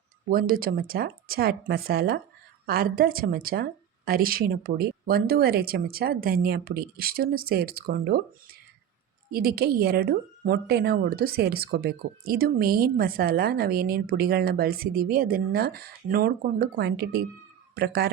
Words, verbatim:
ಒಂದು ಚಮಚ ಚಾಟ್ ಮಸಾಲ, ಅರ್ಧ ಚಮಚ ಅರಿಶಿಣ ಪುಡಿ, ಒಂದೂವರೆ ಚಮಚ ಧನಿಯಾ ಪುಡಿ ಇಷ್ಟನ್ನು ಸೇರಿಸ್ಕೊಂಡು ಇದಕ್ಕೆ ಎರಡು ಮೊಟ್ಟೆನ ಒಡೆದು ಸೇರಿಸ್ಕೋಬೇಕು. ಇದು ಮೇನ್ ಮಸಾಲ. ನಾವೇನೇನು ಪುಡಿಗಳನ್ನ ಬಳಸಿದ್ದೀವಿ ಅದನ್ನು ನೋಡಿಕೊಂಡು ಕ್ವಾಂಟಿಟಿ ಪ್ರಕಾರ